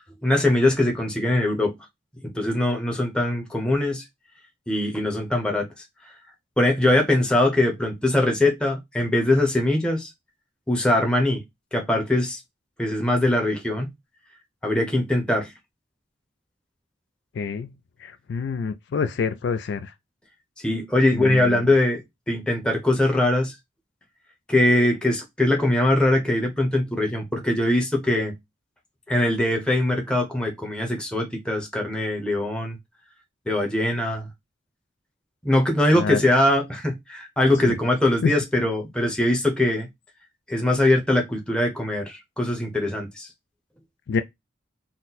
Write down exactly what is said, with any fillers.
unas semillas que se consiguen en Europa. Entonces no, no son tan comunes y, y no son tan baratas. Por ej- yo había pensado que de pronto esa receta, en vez de esas semillas, usar maní, que aparte es, pues es más de la región. Habría que intentar. Ok. Mm, puede ser, puede ser. Sí, oye, bueno, y Mm, hablando de, de intentar cosas raras, ¿qué, qué es, qué es la comida más rara que hay de pronto en tu región? Porque yo he visto que en el D F hay un mercado como de comidas exóticas, carne de león, de ballena. No, que- no digo que ah, sea algo que se sí. coma todos los días, pero, pero sí he visto que es más abierta la cultura de comer cosas interesantes. Ya,